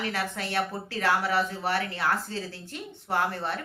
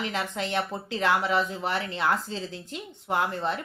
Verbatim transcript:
నరసయ్య పొట్టి రామరాజు వారిని ఆశీర్వదించి స్వామివారు